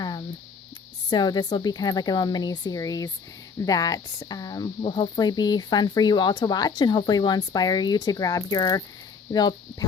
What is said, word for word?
Um, so this will be kind of like a little mini series that um, will hopefully be fun for you all to watch, and hopefully will inspire you to grab your little